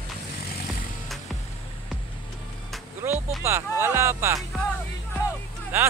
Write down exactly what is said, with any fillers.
Grupo pa, wala pa. Last